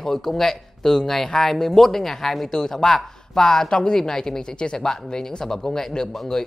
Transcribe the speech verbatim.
hội công nghệ từ ngày hai mươi mốt đến ngày hai mươi tư tháng ba. Và trong cái dịp này thì mình sẽ chia sẻ với bạn về những sản phẩm công nghệ được mọi người